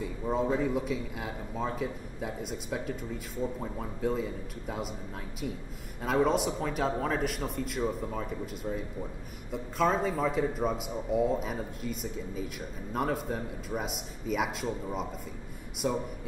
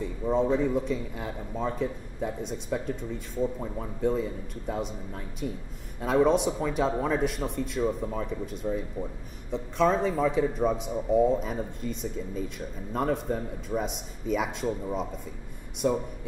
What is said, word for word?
We're already looking at a market that is expected to reach four point one billion dollars in two thousand nineteen. And I would also point out one additional feature of the market which is very important. The currently marketed drugs are all analgesic in nature, and none of them address the actual neuropathy. So